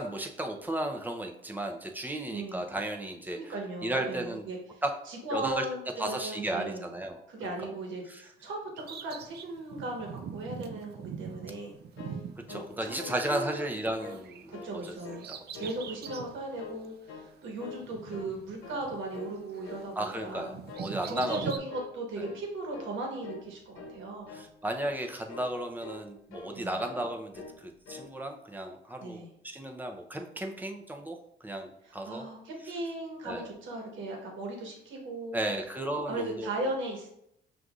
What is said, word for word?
뭐 식당 오픈하는 그런 건 있지만 이제 주인이니까 음. 당연히 이제 그러니깐요. 일할 예. 때는 이게 뭐 딱 여덟 시부터 다섯 시 직원에서는 이게 예 아니잖아요. 그게 그러니까. 아니고 이제 처음부터 끝까지 책임감을 갖고 해야 되는 거기 때문에 그쵸. 어 그러니까 이십사 시간 사실 일하는 그쵸, 거죠 그쵸. 진짜 어떻게 계속 그 보면. 신경을 써야 되고 또 요즘 또 그 물가도 많이 오르고 이러다 아 보니까 그러니까요. 어디 안 나가고 경제적인 것도 되게 네. 피부로 더 많이 느끼실 것 같아요. 만약에 간다 그러면은 뭐 어디 나간다 그러면 이제 그 친구랑 그냥 하루 네. 쉬는 날 뭐 캠 캠핑 정도 그냥 가서 아 캠핑 가기 네. 좋죠. 이렇게 약간 머리도 식히고 예. 그런 아무래도 정도 자연에 있